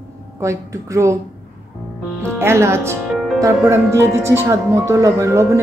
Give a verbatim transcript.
কয়েক টুকরো এলাচ, তারপর আমি দিয়ে দিচ্ছি স্বাদ মতো লবণ। লবণে